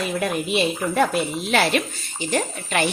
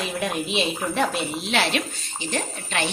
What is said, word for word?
ഇവിടെ റെഡി ആയിട്ടുണ്ട്. അപ്പോൾ എല്ലാവരും ഇത് ട്രൈ